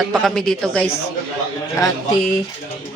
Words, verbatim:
pa kami dito guys. At